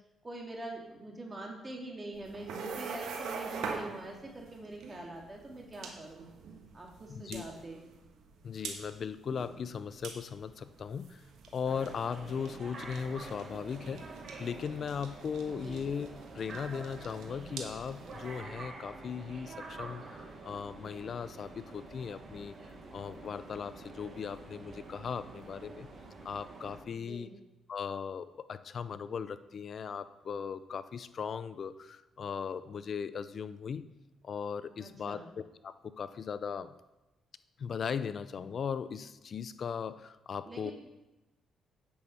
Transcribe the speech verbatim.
कोई मेरा मुझे मानते ही नहीं है, मैं जिसकी लाइफ में जी रही हूँ, ऐसे करके मेरे ख्याल आता है, तो मैं क्या करूँ? आप कुछ जी। सुझाव दें। जी, मैं बिल्कुल आपकी समस्या को समझ सकता हूँ और आप जो सोच रहे हैं वो स्वाभाविक है। लेकिन मैं आपको ये प्रेरणा देना चाहूँगा कि आप जो हैं काफ़ी ही सक्षम अ, महिला साबित होती हैं अपनी अ, वार्तालाप से जो भी आपने मुझे कहा अपने बारे में। आप काफ़ी जी, अ, अच्छा मनोबल रखती हैं, आप काफ़ी स्ट्रॉन्ग अ, मुझे अज़्यूम हुई और इस अच्छा। बात पे मैं आपको काफ़ी ज़्यादा बधाई देना चाहूँगा और इस चीज़ का आपको लेकिन